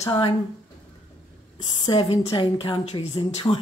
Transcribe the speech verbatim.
time, seventeen countries in twenty